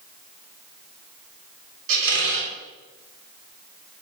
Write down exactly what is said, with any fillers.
(no speech)